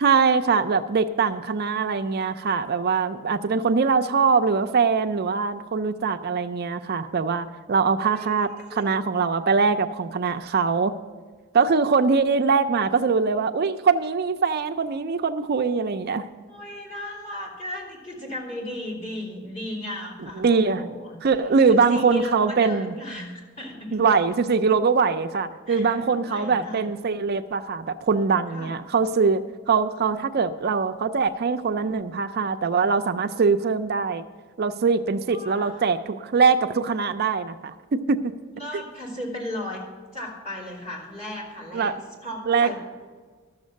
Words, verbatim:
ใช่ค่ะแบบเด็กต่างคณะอะไรเงี้ยค่ะแบบว่าอาจจะเป็นคนที่เราชอบหรือว่าแฟนหรือว่าคนรู้จักอะไรเงี้ยค่ะแบบว่าเราเอาผ้าคาดคณะของเราอะไปแลกกับของคณะเขาก็คือคนที่แลกมาก็จะรู้เลยว่าอุ๊ยคนนี้มีแฟนคนนี้มีคนคุยอะไรเงี้ยโอ้ยน่ารักแค่นี้กิจกรรมนี้ดีดีดีงามค่ะดีอะโอ้โหคือหรือบางคนสิบสี่กิโลเขาเป็นก็เดินค่ะ ไหวสิบสี่กิโลก็ไหวค่ะหรือบางคนไหวเขาแบบเป็ค่ะนเซเลบอะค่ะแบบคนดังเนี้ยค่ะเขาซื้อเขาเขาถ้าเกิดเราเขาแจกให้คนละหนึ่งผ้าค่ะแต่ว่าเราสามารถซื้อเพิ่มได้เราซื้ออีกเป็นสิบแล้วเราแจกทุกแลกกับทุกคณะได้นะคะ เลิศค่ะซื้อเป็นร้อยจัดไปเลยค่ะแลกค่ะแล แบบกพร้อมแลกใส่